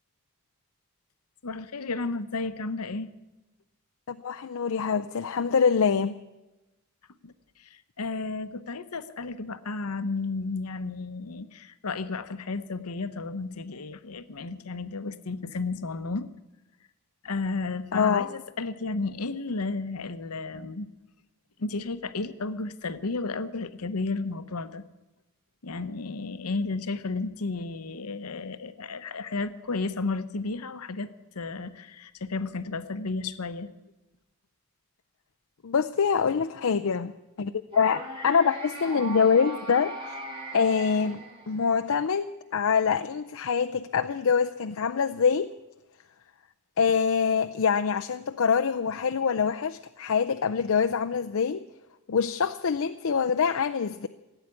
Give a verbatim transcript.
صباح الخير يا رنا، ازيك عاملة ايه؟ صباح النور يا حبيبتي، الحمد لله. آه كنت عايزة أسألك بقى عن يعني رأيك بقى في الحياة الزوجية طالما انت ايه، بما انك يعني اتجوزتي في سن صغنون. آه فعايزة اه أسألك يعني ايه ال ال انت شايفة ايه الأوجه السلبية والأوجه الإيجابية للموضوع ده؟ يعني ايه اللي شايفة اللي انت آه، حاجات كويسة مريتي بيها وحاجات آه، شايفاها ممكن تبقى سلبية شوية. بصي هقول لك حاجه. انا بحس ان الجواز ده آه معتمد على انت حياتك قبل الجواز كانت عامله ازاي. آه يعني عشان تقرري هو حلو ولا وحش، حياتك قبل الجواز عامله ازاي، والشخص اللي انت واخداه عامل ازاي.